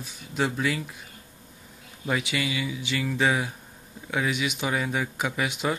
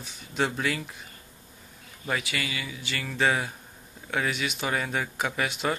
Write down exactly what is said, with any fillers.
the blink by changing the resistor and the capacitor.